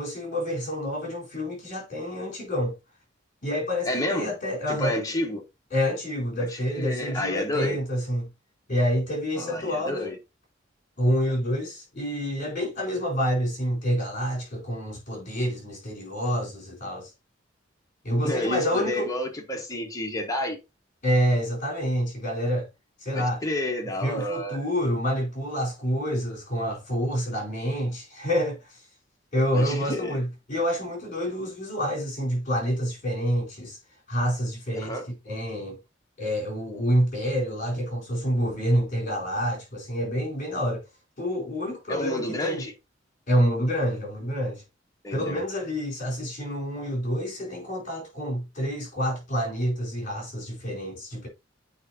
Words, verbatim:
fosse uma versão nova de um filme que já tem antigão. E aí parece é que mesmo? Tem até... Tipo, ah, é antigo? É antigo, deve ser, deve ser de aí oitenta, é assim. E aí teve esse ah, atual, é né? O um e o dois. E é bem a mesma vibe, assim, intergaláctica, com uns poderes misteriosos e tal. Eu gostei, mas é único... igual, tipo assim, de Jedi? É, exatamente, galera, sei lá, vê o futuro, manipula as coisas com a força da mente. eu, eu gosto muito. E eu acho muito doido os visuais, assim, de planetas diferentes, raças diferentes uhum. que tem, é, o, o Império lá, que é como se fosse um governo intergaláctico, assim, é bem, bem da hora. O, o único problema é um mundo grande? Tem... É um mundo grande, é um mundo grande. Pelo Entendeu? menos ali, assistindo o um e o dois, você tem contato com três, quatro planetas e raças diferentes. De...